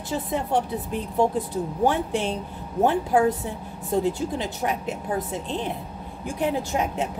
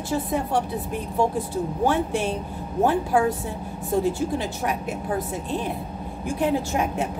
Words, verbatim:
Set yourself up to be focused to one thing, one person, so that you can attract that person in. You can't attract that person